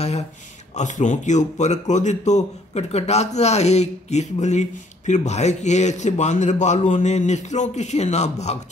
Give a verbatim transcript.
है। असुरों के ऊपर क्रोधित तो कटकटाता है किस भली, फिर भय के ऐसे बानर बालों ने निस्त्रों की सेना भाग